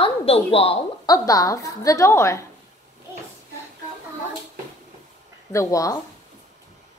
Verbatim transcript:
On the wall above the door. The wall